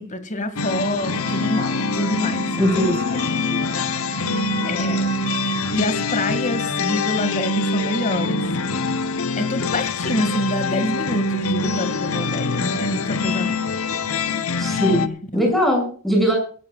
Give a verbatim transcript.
pra tirar foto e tudo mais. Tudo mais. Uhum. É, e as praias de Vila Velha são melhores. É tudo pertinho, assim, dá dez minutos de Vitória pra Vila Velha. É muita coisa. Sim, legal. De Vila